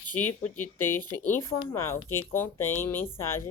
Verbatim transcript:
tipo de texto informal que contém mensagem